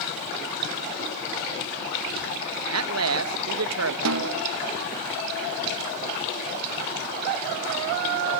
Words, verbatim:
At last, we return.